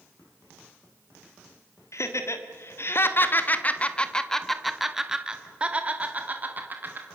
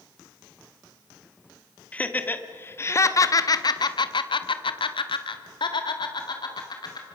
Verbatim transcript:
(no speech)